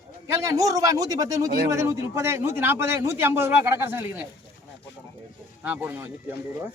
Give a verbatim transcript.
கேளுங்க. நூறு ரூபாய், நூத்தி பத்து, நூத்தி இருபது, நூத்தி முப்பது, நூத்தி நாற்பது, நூத்தி ஐம்பது ரூபாய் கடற்கரை இருக்குங்க. ஆ போடுங்க. நூத்தி ஐம்பது ரூபா